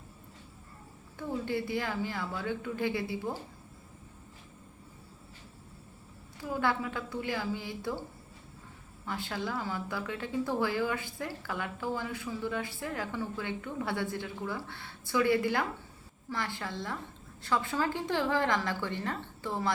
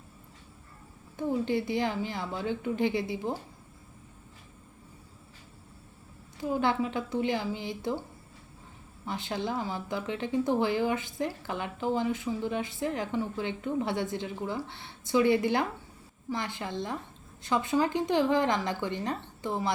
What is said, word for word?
তো উল্টে দিয়ে আমি আবারও একটু ঢেকে দিব। তো ঢাকনাটা তুলে আমি এই তো মাশাআল্লাহ আমার তরকারিটা কিন্তু হয়েও আসছে, কালারটাও অনেক সুন্দর আসছে। এখন উপরে একটু ভাজা জিরার গুঁড়া ছড়িয়ে দিলাম। মাশাআল্লাহ সবসময় কিন্তু এভাবে রান্না করি না, তো